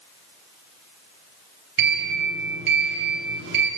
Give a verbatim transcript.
(no speech)